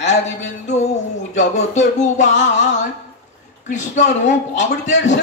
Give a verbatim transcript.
এক বিন্দু জগৎ ডুবায় কৃষ্ণ রূপ অমৃতের